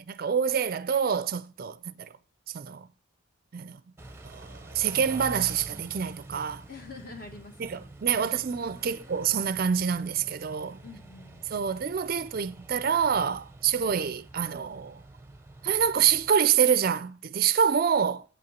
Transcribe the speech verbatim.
なんか大勢だと、ちょっと、なんだろう、その、あの、世間話しかできないとか、ありますね。なんかね、私も結構そんな感じなんですけど、うんうん。そう、でもデート行ったら、すごい、あの、え、なんかしっかりしてるじゃんって。で、しかも、